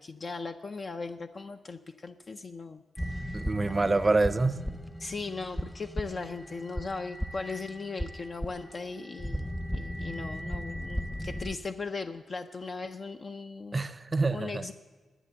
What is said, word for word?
que ya la comida venga como tal picante, sino... Muy mala para eso. Sí, no, porque pues la gente no sabe cuál es el nivel que uno aguanta y, y, y no, no, qué triste perder un plato una vez un, un, un ex